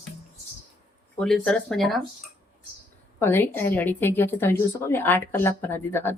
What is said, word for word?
ફૂલી સરસ મજાના પલળી અને રેડી થઈ ગયા છે. તમે જોઈ શકો છો આઠ કલાક બનાવી દીધા હતા.